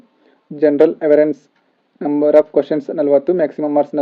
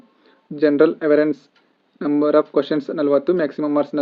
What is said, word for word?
general ಅವೇರೆನ್ಸ್ number of questions ನಲವತ್ತು, maximum marks